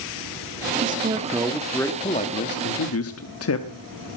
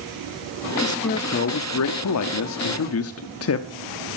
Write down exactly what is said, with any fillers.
The Scarecrow with great politeness introduced Tip,